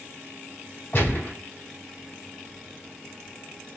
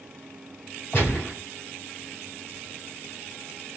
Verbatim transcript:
(no speech)